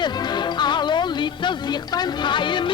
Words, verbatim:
Allo liet er sich beim Heim